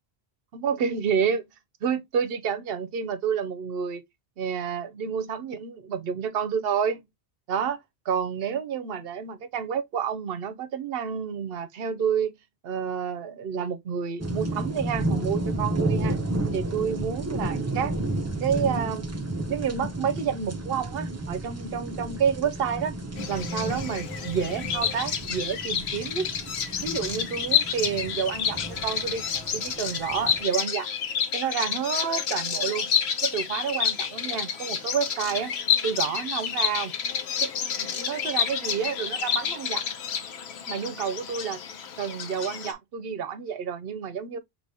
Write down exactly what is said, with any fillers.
Không có kinh nghiệm, tôi tôi chỉ cảm nhận khi mà tôi là một người à, đi mua sắm những vật dụng cho con tôi thôi. Đó, còn nếu như mà để mà cái trang web của ông mà nó có tính năng mà theo tôi ờ, là một người mua sắm đi ha, mà mua cho con tôi đi ha, thì tôi muốn là các cái à, giống như mất mấy cái danh mục của ông á ở trong trong trong cái website đó, làm sao đó mà dễ thao tác, dễ tìm kiếm nhất. Ví dụ như tôi muốn tìm dầu ăn dặm cho con tôi đi, tôi chỉ cần gõ dầu ăn dặm cái nó ra hết toàn bộ luôn. Cái từ khóa đó quan trọng lắm nha. Có một cái website á, tôi gõ nó không ra không, nó cứ ra cái gì á rồi nó ra bánh ăn dặm, mà nhu cầu của tôi là cần dầu ăn dặm, tôi ghi rõ như vậy rồi, nhưng mà giống như